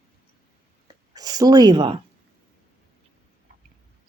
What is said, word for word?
слива,